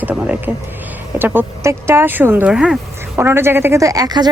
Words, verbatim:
তোমাদেরকে এটা প্রত্যেকটা সুন্দর। হ্যাঁ, অন্য জায়গা থেকে তো এক হাজার